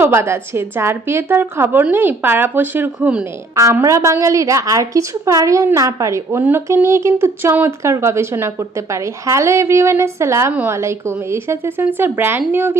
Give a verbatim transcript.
প্রবাদ আছে, যার বিয়ে তার খবর নেই, পাড়াপড়শির ঘুম নেই। আমরা বাঙালিরা আর কিছু পারি আর না পারি, অন্যকে নিয়ে কিন্তু চমৎকার গবেষণা করতে পারি। হ্যালো এভরিওয়ান, আসসালামু আলাইকুম। এশা সেশনসের ব্র্যান্ড নিউ